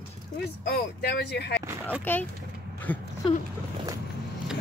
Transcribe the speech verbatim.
Who's, oh, that was your height. Okay.